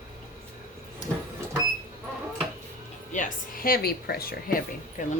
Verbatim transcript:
Yes, heavy pressure, heavy. Okay, let me